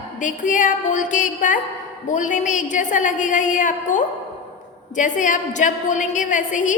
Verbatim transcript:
देखिए आप बोल के एक बार, बोलने में एक जैसा लगेगा ये आपको, जैसे आप जब बोलेंगे वैसे ही